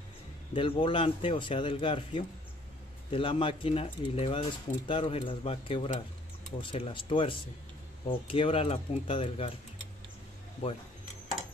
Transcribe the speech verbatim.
del volante, o sea del garfio de la máquina, y le va a despuntar o se las va a quebrar, o se las tuerce o quiebra la punta del garfio. Bueno,